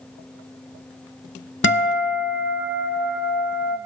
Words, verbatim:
(no speech)